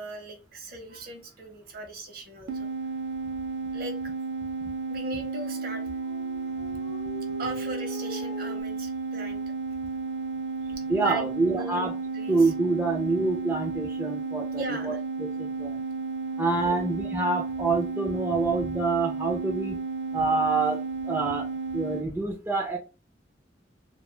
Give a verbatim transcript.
uh, like solutions to deforestation also. Like we need to start afforestation uh, means plant Yeah, plant we more have to trees. do the new plantation for the Yeah, deforestation part. And we have also know about the how to be uh, uh, reduce the